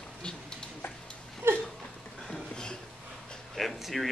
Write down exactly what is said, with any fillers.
M T